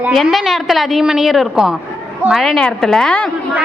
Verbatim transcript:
எந்த நேரத்தில் அதிகமாக நீர் இருக்கும்? மழை நேரத்தில்.